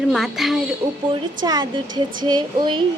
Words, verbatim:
মাথার উপর চাঁদ উঠেছে, ওই